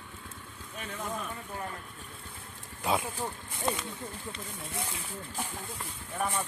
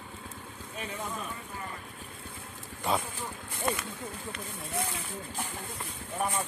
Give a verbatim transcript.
ধর